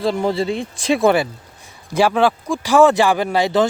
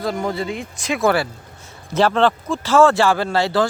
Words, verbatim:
জন্ম যদি ইচ্ছে করেন যে আপনারা কোথাও যাবেন না, এই দশ